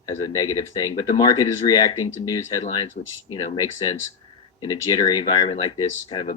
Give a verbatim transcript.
as a negative thing. But the market is reacting to news headlines, which, you know, makes sense in a jittery environment like this, kind of a